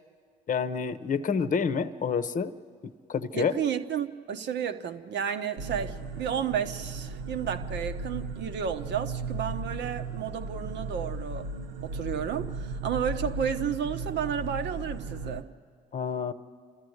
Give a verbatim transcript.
Yani yakındı değil mi orası Yakın Kadıköy'e? yakın, aşırı yakın. Yani şey bir on beş yirmi dakikaya yakın yürüyor olacağız. Çünkü ben böyle Modaburnu'na doğru oturuyorum. Ama böyle çok valiziniz olursa ben arabayla alırım sizi. Aa,